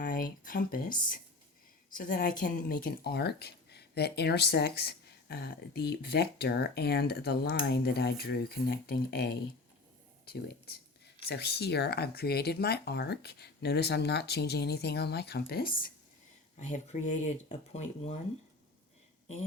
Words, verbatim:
my compass so that I can make an arc that intersects uh, the vector and the line that I drew connecting A to it. So here I've created my arc. Notice I'm not changing anything on my compass. I have created a point one